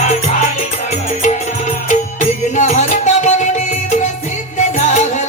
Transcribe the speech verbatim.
विघ्नहर्ता म्हणून प्रसिद्ध झाला